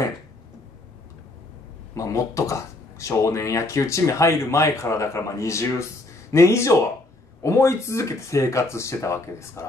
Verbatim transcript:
まあもっとか、少年野球チームに入る前からだから、まあにじゅうねん以上は思い続けて生活してたわけですから。